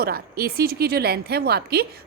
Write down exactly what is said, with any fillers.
और आर। ए सी की जो लेंथ है वो आपकी